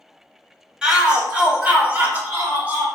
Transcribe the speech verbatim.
Ow! Ow! Ow! Ow!